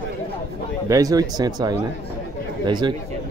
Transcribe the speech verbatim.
dez mil e oitocentos aí, né? dez mil e oitocentos.